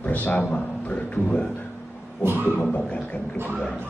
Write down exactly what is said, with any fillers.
bersama berdua untuk membanggakan keduanya.